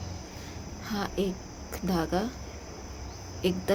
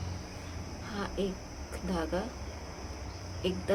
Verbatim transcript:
हा एक धागा एकदम